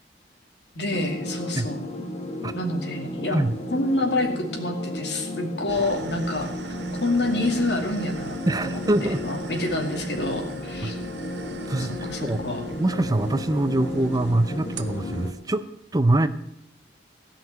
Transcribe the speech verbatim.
で、そうそえ、う。あ、なので、いや、はい。こんなバイク止まってて、すっごい、なんか、こんなニーズがあるんやなって思って見てたんですけど、そしあ、そうか。もしかしたら私の情報が間違ってたかもしれないです。ちょっと前